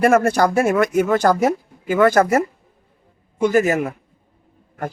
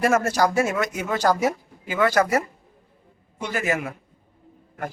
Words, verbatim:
দেন আপনি চাপ দেন, এভাবে এভাবে চাপ দেন, এভাবে চাপ দেন, খুলতে দেন না।